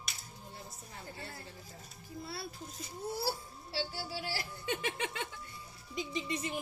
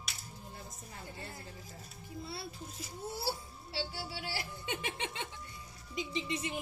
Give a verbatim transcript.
কিমান ফুলছে একেবাৰে দিক দিক দিছি